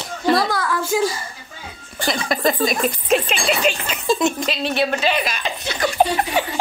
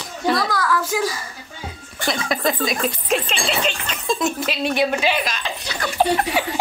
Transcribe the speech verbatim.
Kenapa Arsil? Ni ni game berdeka.